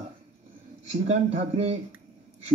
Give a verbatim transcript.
Shrikant Thackeray